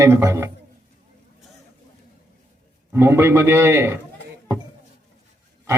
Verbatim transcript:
पाहिजे. मुंबईमध्ये